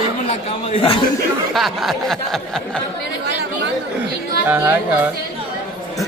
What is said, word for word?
en la cama. Ajá, cabrón.